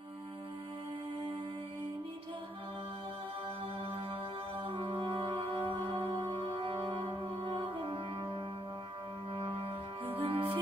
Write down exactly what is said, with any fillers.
(no speech)